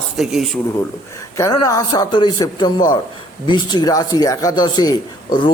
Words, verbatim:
আজ থেকেই শুরু হলো। কেননা আজ সতেরোই সেপ্টেম্বর বৃশ্চিক রাশির একাদশে